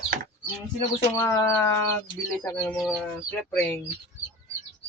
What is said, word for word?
Um, sino gusto magbili sa akin ng mga clip ring?